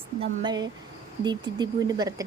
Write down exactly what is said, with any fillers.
നമ്മൾ ദീപ്തി ദീപുവിൻ്റെ ബർത്ത്ഡേ